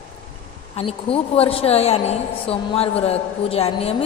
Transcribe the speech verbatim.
आणि खूप वर्ष याने सोमवार व्रत पूजा नियमित